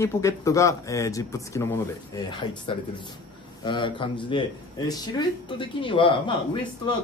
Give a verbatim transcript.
ポケットが、えー、ジップ付きのもので、えー、配置されているという感じで、えー、シルエット的には、まあ、ウエストは